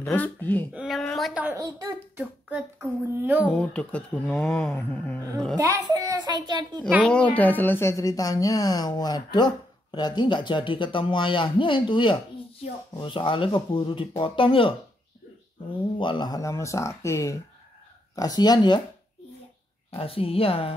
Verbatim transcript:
Terus piye? Nang motong itu deket gunung. Oh, deket gunung. Hmm, udah selesai ceritanya. Oh, udah selesai ceritanya. Waduh, berarti nggak jadi ketemu ayahnya itu ya? Iya. Oh, soalnya keburu dipotong ya? Oh, walah lama sakit. Kasihan ya? Iya. Kasihan.